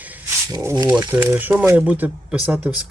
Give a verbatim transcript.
От. Що має бути писати в